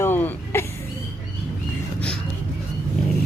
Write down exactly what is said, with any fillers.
yung